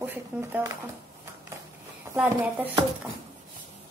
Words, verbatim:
кушать не только. Ладно, это шутка.